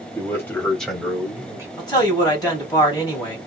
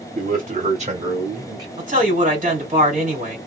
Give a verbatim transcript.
You lifted her tenderly. I'll tell you what I done to Bart anyway.